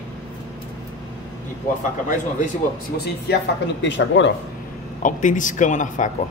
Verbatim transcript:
E pôr a faca mais uma vez. Se você enfiar a faca no peixe agora, ó, olha o que tem de escama na faca, ó.